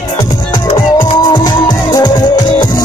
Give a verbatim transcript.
(no speech)